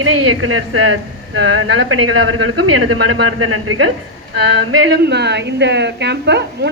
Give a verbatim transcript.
இணை இயக்குனர் நலப்பணிகள் அவர்களுக்கும் எனது மனமார்ந்த நன்றிகள். மேலும் இந்த கேம்பை